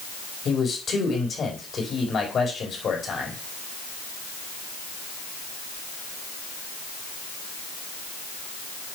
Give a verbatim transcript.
He was too intent to heed my questions for a time.